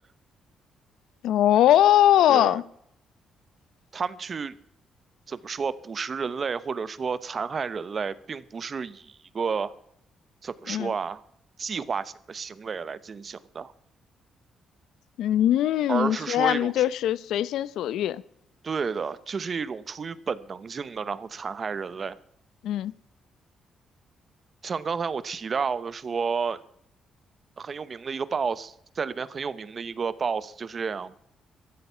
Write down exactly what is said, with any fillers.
哦，对，他们去怎么说捕食人类或者说残害人类，并不是以一个怎么说嗯啊计划性的行为来进行的，而嗯，是所以他们说一种就是随心所欲。对的，就是一种出于本能性的，然后残害人类。嗯像刚才我提到的说，很有名的一个 boss，在里边很有名的一个 boss 就是这样。